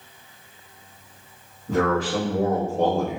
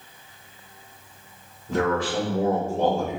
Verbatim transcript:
There are some moral qualities